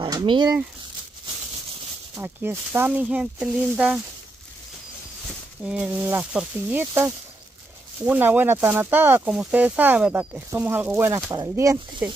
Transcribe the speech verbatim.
Ahora, miren, aquí está mi gente linda, en las tortillitas, una buena tanatada, como ustedes saben, ¿verdad? Que somos algo buenas para el diente.